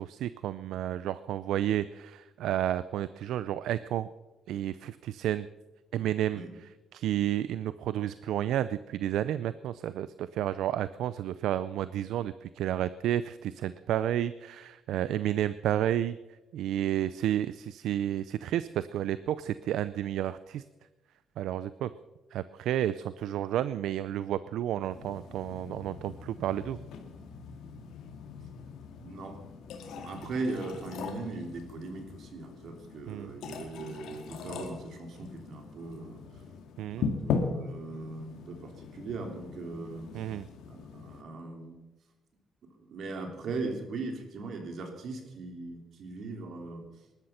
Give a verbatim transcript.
aussi comme euh, genre qu'on voyait euh, quand on était jeune, genre Akon et fifty Cent, Eminem, qui ils ne produisent plus rien depuis des années. Maintenant, ça, ça doit faire genre Akon, ça doit faire au moins dix ans depuis qu'elle a arrêté. fifty Cent pareil, euh, Eminem pareil. Et c'est c'est- c'est- c'est triste parce qu'à l'époque, c'était un des meilleurs artistes à leurs époques. Après, ils sont toujours jeunes, mais on ne le voit plus, on n'entend on, on n'entend plus parler d'eux. Non. Après, euh, enfin, Eminem, il y a eu des polémiques aussi, hein, tu vois, parce que Hmm. euh, il y avait des paroles dans ses chansons qui étaient un peu, Hmm. euh, un peu particulières. Donc, euh, Mhm. euh, mais après, oui, effectivement, il y a des artistes qui, qui vivent. euh,